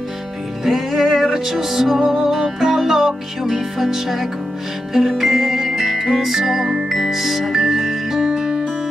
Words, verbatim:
Pilercio sopra l'occhio mi fa cieco perché non so salire.